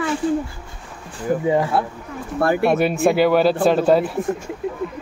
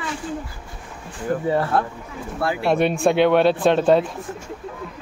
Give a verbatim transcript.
सध्या अजून सगळे वरच चढतात.